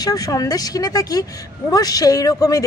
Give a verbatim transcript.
সব সন্দেশ কিনে থাকি পুরো সেই রকমই